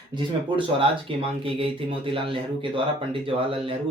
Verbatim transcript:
जिसमें पूर्ण स्वराज की मांग की गई थी। मोतीलाल नेहरू के द्वारा पंडित जवाहरलाल नेहरू